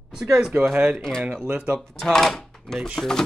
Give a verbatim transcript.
So guys, go ahead and lift up the top, make sure